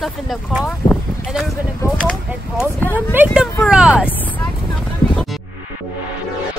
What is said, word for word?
stuff in the car, and then we're gonna go home and Paul's gonna make them for us.